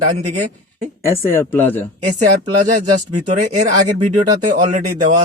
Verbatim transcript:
ডান দিকে S A R plaza S A R plaza just ভিতরে। এর আগের ভিডিওটাতে অলরেডি দেওয়া